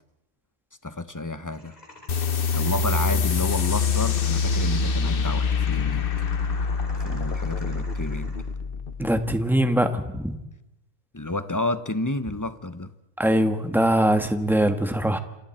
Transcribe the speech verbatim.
مستفادش اي حاجه. اللبا العادي اللي هو الاخضر انا فاكر ان ده كان اجدع واحد فيهم في الحاجات اللي بتطير. ده التنين بقى. اللي هو الت- اه التنين الاخضر ده. ايوه ده سندال بصراحة.